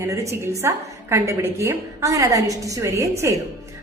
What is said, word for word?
ഒരു ചികിത്സ കണ്ടുപിടിക്കുകയും അങ്ങനെ അത് അനുഷ്ഠിച്ചു വരികയും ചെയ്തു.